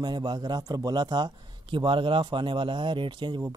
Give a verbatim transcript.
मैंने bar graph पर बोला था कि बार ग्राफ आने वाला है, रेट चेंज वो